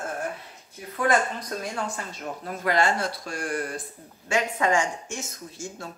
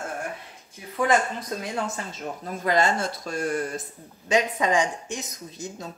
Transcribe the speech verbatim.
euh, qu'il faut la consommer dans cinq jours. Donc voilà, notre euh, belle salade est sous vide. Donc